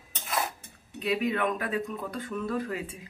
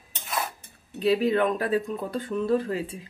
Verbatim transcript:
গ্রেভির রংটা দেখুন কত সুন্দর হয়েছে।